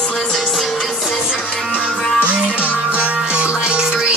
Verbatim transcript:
Slizzer, slip and scissor in my ride, in my ride, like three